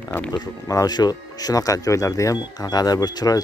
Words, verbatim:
mana shu shunaqa joylarda ham qanaqadir bir chiroyli